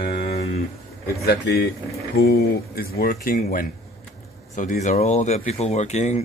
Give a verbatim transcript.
Um, exactly who is working when. So these are all the people working.